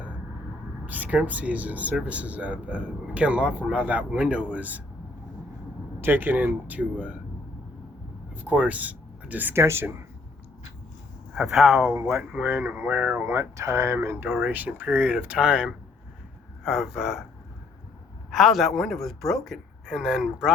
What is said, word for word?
discrepancies in services of uh, McKenna Law Firm, how that window was taken into, uh, of course, a discussion of how, what, when, and where, and what time and duration period of time of uh, how that window was broken and then brought